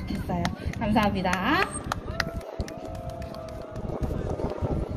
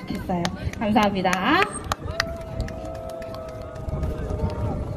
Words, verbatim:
있어요. 감사합니다.